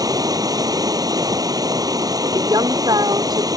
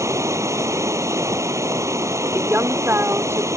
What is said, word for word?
The young child took